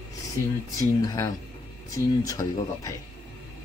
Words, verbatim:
先煎香，煎脆嗰個皮。